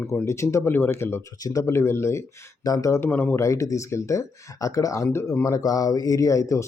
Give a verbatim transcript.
అనుకోండి చింతపల్లి వరకు వెళ్ళొచ్చు. చింతపల్లి వెళ్ళి దాని తర్వాత మనము రైట్ తీసుకెళ్తే అక్కడ అందు మనకు ఆ ఏరియా అయితే వస్తుంది.